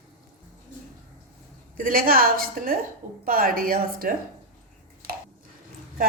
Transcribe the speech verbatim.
ഇതിലേക്ക് ആവശ്യത്തിന് ഉപ്പ് ആഡ് ചെയ്യുക ഫസ്റ്റ്.